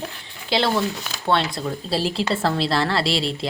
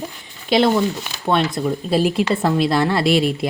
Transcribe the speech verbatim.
ಕೆಲವೊಂದು ಪಾಯಿಂಟ್ಸ್ಗಳು. ಈಗ ಲಿಖಿತ ಸಂವಿಧಾನ ಅದೇ ರೀತಿ